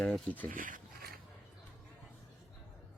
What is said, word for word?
Jaya Cicak.